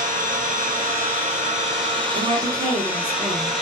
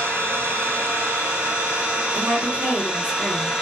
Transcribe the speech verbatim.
It had decayed in the spring.